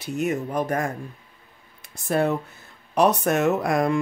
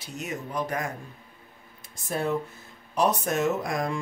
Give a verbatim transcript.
to you. Well done. So also, um,